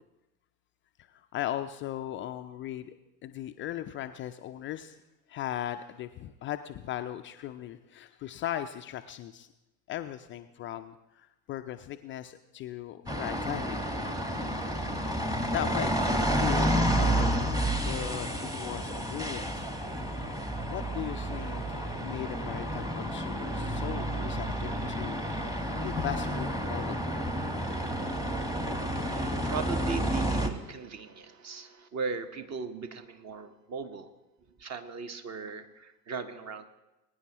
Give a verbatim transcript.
I also um, read the early franchise owners had they had to follow extremely precise instructions, everything from burger thickness to fry timing. That might seem simple, but it was brilliant. What do you think made American consumers so receptive to the fast food model? Probably the convenience, where people becoming more mobile. Families were driving around